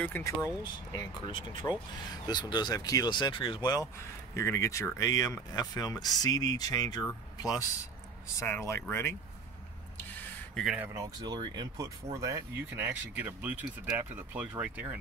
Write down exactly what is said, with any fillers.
controls and cruise control. This one does have keyless entry as well. You're going to get your A M F M C D changer plus satellite ready. You're going to have an auxiliary input for that. You can actually get a Bluetooth adapter that plugs right there and